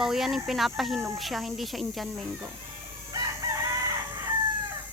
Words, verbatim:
Oh, yan yung pinapahinog siya, hindi siya Indian mango.